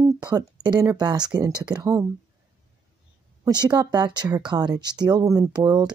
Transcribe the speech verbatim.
put it in her basket and took it home. When she got back to her cottage, the old woman boiled